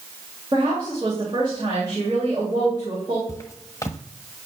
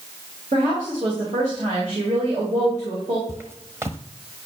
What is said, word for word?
Perhaps this was the first time she really awoke to a full